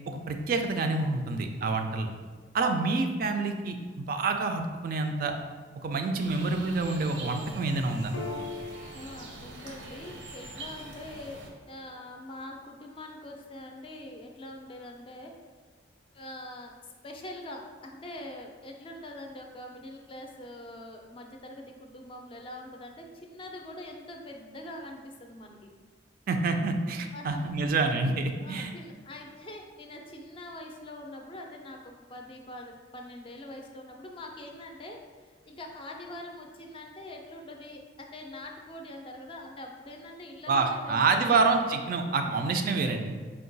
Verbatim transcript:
ఒక ప్రత్యేకత గానివ్వండి ఉంటుంది ఆ వంటల్లో. అలా మీ ఫ్యామిలీకి బాగా హత్తుకునేంత ఒక మంచి మెమరబుల్‌గా ఉండే ఒక వంటకం ఏదైనా ఉందా? ఆ! ఉందండి. ఎట్లా అంటే ఆహ్, మా కుటుంబానికొస్తే అండి ఎట్లా ఉండేదంటే ఆహ్, స్పెషల్‌గా అంటే ఎట్లుంటదంటే ఒక మిడిల్ క్లాస్ మధ్య తరగతి కుటుంబంలో ఎలా ఉంటదంటే చిన్నది గూడా ఎంతో పెద్దగా కనిపిస్తది మనకి. ఆ! నిజమేనండి. ఆ! చిన్న అయితే నేను ఆ చిన్న వయసులో ఉన్నప్పుడు అంటే నాకొక పది, పద్ పన్నెండు ఏళ్ల వయసులో ఉన్నప్పుడు మాకేందంటే ఇక ఆదివారం వచ్చిందంటే ఎట్లుంటది అంటే నాటుకోడి అంటారు గదా! అంటే అప్పుడేందంటే అబ్బా! ఇళ్లల్లో కోస్తారు. ఆదివారం చికెను ఆ కాంబినేషనే వేరండి.